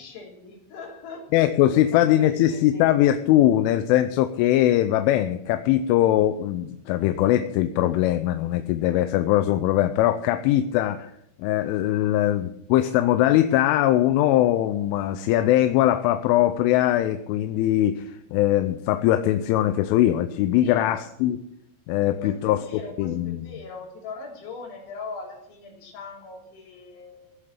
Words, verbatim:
scendi. Ecco, si fa di necessità virtù, nel senso che va bene, capito, mh, tra virgolette, il problema, non è che deve essere proprio un problema, però capita eh, l- questa modalità, uno mh, si adegua, la fa propria e quindi eh, fa più attenzione, che so io, ai cibi Sì, grassi eh, questo è piuttosto vero, che... questo è vero, ti do ragione, però alla fine diciamo che